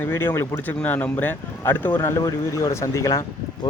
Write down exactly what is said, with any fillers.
இந்த வீடியோ உங்களுக்கு பிடிச்சிருக்குன்னு நான் நம்புகிறேன். அடுத்த ஒரு நல்ல ஒரு வீடியோவோட சந்திக்கலாம்.